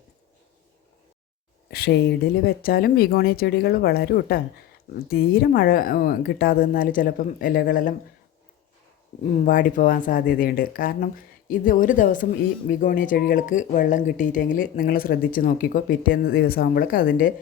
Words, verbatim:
ഷെയ്ഡിൽ വെച്ചാലും ബിഗോണിയ ചെടികൾ വളരും കേട്ടോ. തീരെ മഴ കിട്ടാതെ നിന്നാൽ ചിലപ്പം ഇലകളെല്ലാം വാടിപ്പോവാൻ സാധ്യതയുണ്ട്. കാരണം ഇത് ഒരു ദിവസം ഈ ബിഗോണിയ ചെടികൾക്ക് വെള്ളം കിട്ടിയിട്ടെങ്കിൽ നിങ്ങൾ ശ്രദ്ധിച്ച് നോക്കിക്കോ, പിറ്റേന്ന് ദിവസമാകുമ്പോഴേക്ക് അതിൻ്റെ